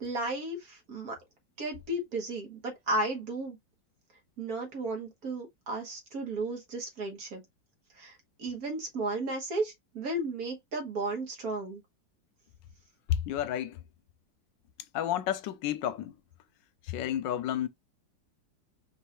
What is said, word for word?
Life might get be busy, but I do not want to us to lose this friendship. Even small message will make the bond strong. You are right. I want us to keep talking, sharing problems,